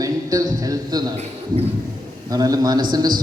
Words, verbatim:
Mental health എന്നാണ്. പറഞ്ഞാൽ മനസ്സിൻ്റെ